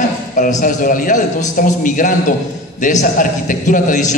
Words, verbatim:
para las salas de oralidad. Entonces estamos migrando de esa arquitectura tradicional